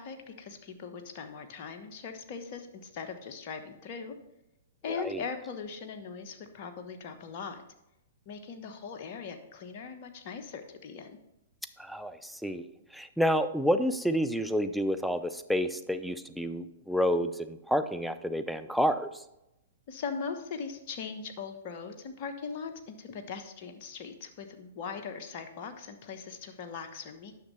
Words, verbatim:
traffic because people would spend more time in shared spaces instead of just driving through. And Right. air pollution and noise would probably drop a lot, making the whole area cleaner and much nicer to be in. Oh, I see. Now, what do cities usually do with all the space that used to be roads and parking after they ban cars? So, most cities change old roads and parking lots into pedestrian streets with wider sidewalks and places to relax or meet.